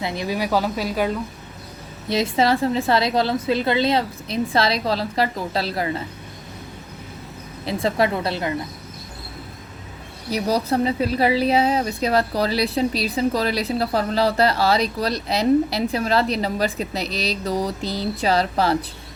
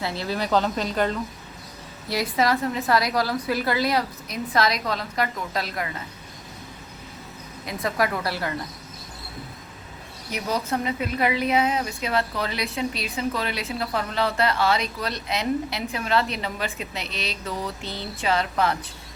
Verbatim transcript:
ये भी मैं कॉलम फिल कर लूँ। ये इस तरह से हमने सारे कॉलम्स फिल कर लिए। अब इन सारे कॉलम्स का टोटल करना है, इन सब का टोटल करना है। ये बॉक्स हमने फिल कर लिया है। अब इसके बाद कोरिलेशन, पीयरसन कोरिलेशन का फार्मूला होता है आर इक्वल एन। एन से मुराद ये नंबर्स कितने, एक दो तीन चार पाँच,